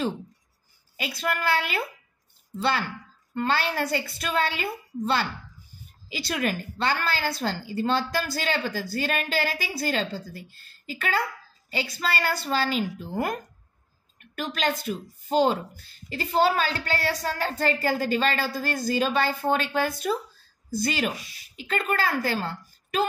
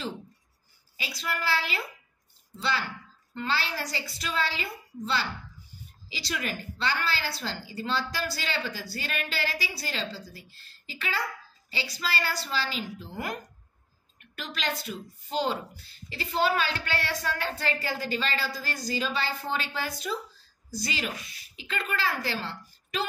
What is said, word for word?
two. x one value one minus x two value one. ఇది చూడండి one minus one ఇది మొత్తం zero అయిపోతుంది. zero into anything zero అయిపోతుంది. ఇక్కడ x minus one into two plus two four. ఇది four multiply చేస్తుంది అటు సైడ్కి వెళ్తే డివైడ్ అవుతుంది. zero by four equals to zero. ఇక్కడ కూడా అంతేమా two